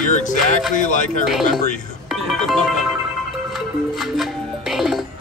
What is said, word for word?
You're exactly like I remember you.